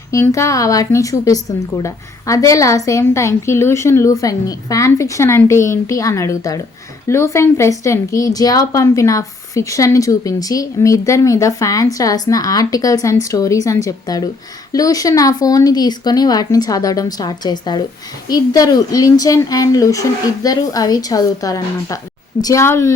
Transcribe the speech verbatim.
ఇంకా వాటిని చూపిస్తుంది కూడా. అదేలా సేమ్ టైంకి లూషియన్ లూఫెంగ్ని ఫ్యాన్ ఫిక్షన్ అంటే ఏంటి అని అడుగుతాడు. లూఫెంగ్ ప్రెసిడెంట్కి జియావ్ పంపిన ఫిక్షన్ని చూపించి మీ ఇద్దరి మీద ఫ్యాన్స్ రాసిన ఆర్టికల్స్ అండ్ స్టోరీస్ అని చెప్తాడు. లూషియన్ ఆ ఫోన్ని తీసుకొని వాటిని చదవడం స్టార్ట్ చేస్తాడు. ఇద్దరు లించెన్ అండ్ లూషియన్ ఇద్దరు అవి చదువుతారనమాట. జియావ్